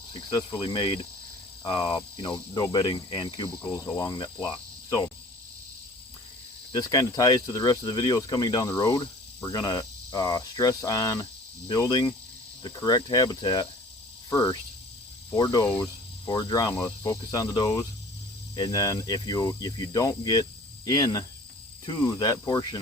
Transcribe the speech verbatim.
successfully made, uh, you know, dough bedding and cubicles along that plot. So this kind of ties to the rest of the videos coming down the road. We're going to uh, stress on building the correct habitat first for does, for dramas. Focus on the does, and then if you if you don't get in to that portion